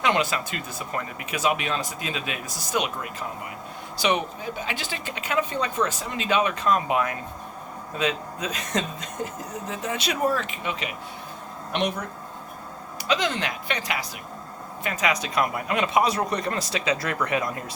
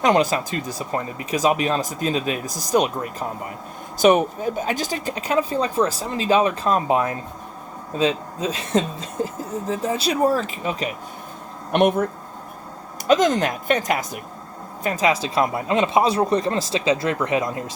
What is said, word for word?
I don't want to sound too disappointed because I'll be honest, at the end of the day, this is still a great combine. So I just I kind of feel like for a seventy dollars combine that that, that that should work. Okay, I'm over it. Other than that, fantastic. Fantastic combine. I'm going to pause real quick. I'm going to stick that Draper head on here.